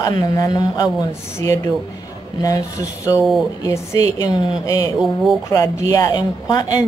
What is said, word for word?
Ananum awonsiedo nanso so yese en owo kradia enkwa